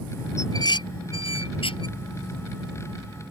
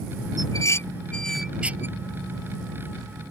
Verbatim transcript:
(no speech)